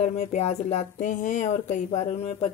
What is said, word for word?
घर में प्याज लाते हैं और कई बार उनमें